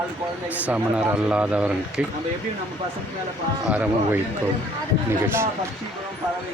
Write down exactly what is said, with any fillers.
சமணர் அல்லாதவர்களுக்கு அறமும் வைக்கும் நிகழ்ச்சி.